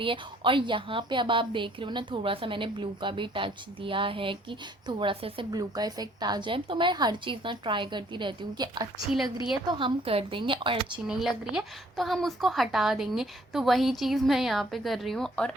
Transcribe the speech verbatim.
है। और यहाँ पे अब आप देख रहे हो ना, थोड़ा सा मैंने ब्लू का भी टच दिया है कि थोड़ा सा ऐसे ब्लू का इफेक्ट आ जाए। तो मैं हर चीज़ ना ट्राई करती रहती हूँ कि अच्छी लग रही है तो हम कर देंगे और अच्छी नहीं लग रही है तो हम उसको हटा देंगे। तो वही चीज़ मैं यहाँ पे कर रही हूँ। और